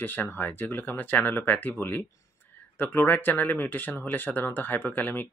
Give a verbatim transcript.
Mutation হয়, যেগুলোকে আমরা চ্যানেলোপ্যাথি বলি। তো ক্লোরাইড চ্যানেলে মিউটেশন হলে সাধারণত হাইপোক্যালেমিক